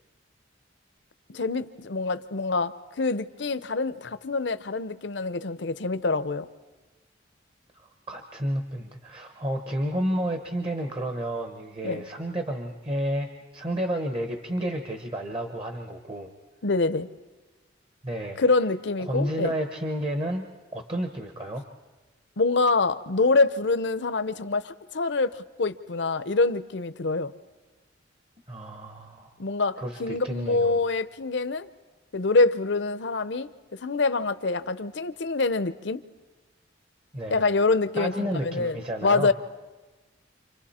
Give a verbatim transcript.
재밌, 뭔가, 뭔가 그 느낌, 다른, 같은 노래 다른 느낌 나는 게 저는 되게 재밌더라고요. 같은 느낌인데. 어, 김건모의 핑계는 그러면 이게 네. 상대방의, 상대방이 내게 핑계를 대지 말라고 하는 거고, 네네네. 네. 그런 느낌이고, 네. 권진아의 핑계는 어떤 느낌일까요? 뭔가 노래 부르는 사람이 정말 상처를 받고 있구나, 이런 느낌이 들어요. 아, 뭔가 그럴 수도 있겠네요. 김건모의 핑계는 그 노래 부르는 사람이 그 상대방한테 약간 좀 찡찡대는 느낌? 약간 네. 이런 느낌이 따지는 든다면은, 맞아요. 느낌이잖아요.